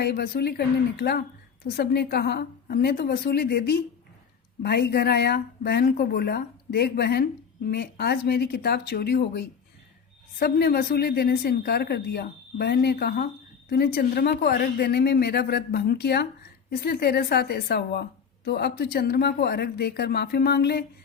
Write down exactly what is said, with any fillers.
भाई वसूली करने निकला तो सबने कहा हमने तो वसूली दे दी। भाई घर आया, बहन को बोला देख बहन, मैं आज मेरी किताब चोरी हो गई। सब ने वसूली देने से इनकार कर दिया। बहन ने कहा तूने चंद्रमा को अर्घ देने में मेरा व्रत भंग किया, इसलिए तेरे साथ ऐसा हुआ, तो अब तू चंद्रमा को अर्घ देकर माफ़ी मांग ले।